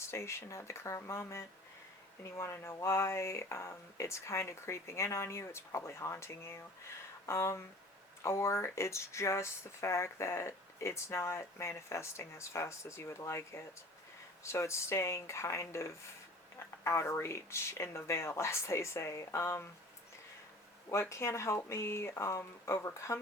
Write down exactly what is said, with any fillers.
station at the current moment, and you want to know why. Um, it's kind of creeping in on you. It's probably haunting you. Um, or it's just the fact that it's not manifesting as fast as you would like it. So it's staying kind of out of reach, in the veil, as they say. Um, what can help me um, overcome